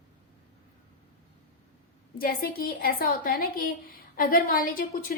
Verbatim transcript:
जैसे कि ऐसा होता है ना कि अगर मान लीजिए कुछ